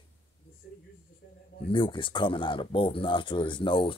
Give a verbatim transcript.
Milk is coming out of both nostrils, his nose.